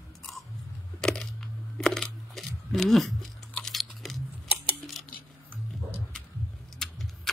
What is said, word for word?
Mm.